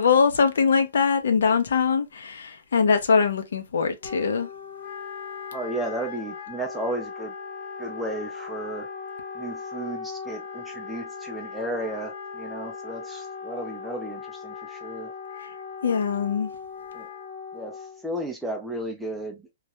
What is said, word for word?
something like that in downtown, and that's what I'm looking forward to. Oh yeah, that would be. I mean, that's always a good, good way for new foods to get introduced to an area. You know, so that's that'll be that'll be interesting for sure. Yeah. um, Yeah, Philly's got really good